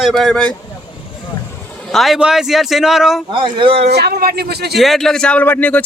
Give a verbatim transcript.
Bye bye. Hi boys, year శనివారం ఏట్లోకి చేపలు పట్టినీకి